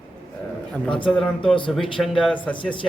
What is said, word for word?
పచ్చదనంతో సుభిక్షంగా సస్యశ్యామలంగా